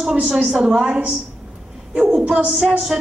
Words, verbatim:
comissões estaduais. Eu, o processo é